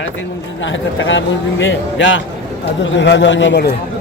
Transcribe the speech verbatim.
Ya, aduh, tinggal jalan nggak boleh.